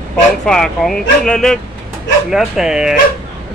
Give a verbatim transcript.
ของฝากของที่ระลึกแล้วแต่